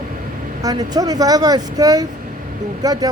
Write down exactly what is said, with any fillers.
And he told me if I ever escape, he will get them